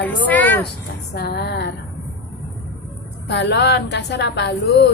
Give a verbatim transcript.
Halus, kasar. Balon, kasar apa halus?